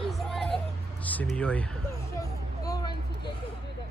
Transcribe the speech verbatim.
See me, oi.